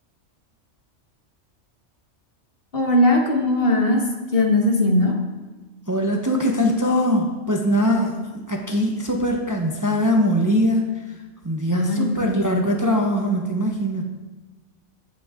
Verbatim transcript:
Hola, ¿cómo vas? ¿Qué andas haciendo? Hola tú, ¿qué tal todo? Pues nada, aquí súper cansada, molida, un día Ay, ¿por súper largo qué? de trabajo, no te imaginas.